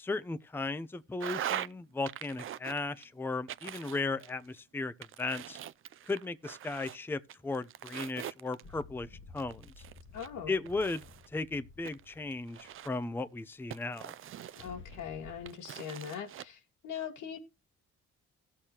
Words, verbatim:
Certain kinds of pollution, volcanic ash, or even rare atmospheric events could make the sky shift toward greenish or purplish tones. Oh, It would take a big change from what we see now. okay, I understand that. Now, can you